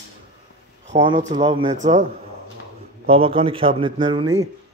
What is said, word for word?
Խոհանոցը լավ մեծ է, բավականի քաբինետներ ունի,